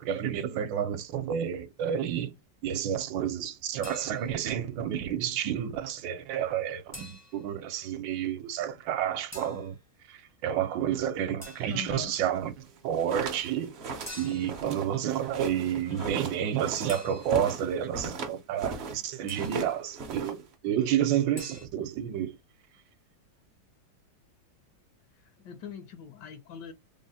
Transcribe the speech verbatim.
porque a primeira foi aquela descoberta e, e assim, as coisas, você já vai conhecendo também o estilo da série, né? Ela é um humor, assim, meio sarcástico, ela é uma coisa, é uma crítica social muito forte, e quando você vai entendendo, assim, a proposta dela, você fala, cara, isso é genial, assim, eu, eu tive essa impressão, eu gostei muito. Eu também, tipo, aí quando